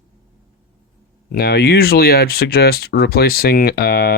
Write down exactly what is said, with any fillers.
Now, usually I'd suggest replacing uh,